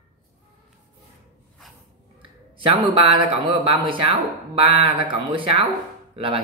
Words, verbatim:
sáu mươi ba ta cộng với ba mươi sáu, ba ta cộng với sáu là bằng